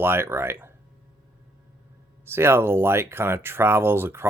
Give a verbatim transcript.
light right. See how the light kind of travels across